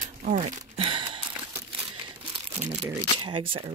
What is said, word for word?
All right. One of my buried tags that are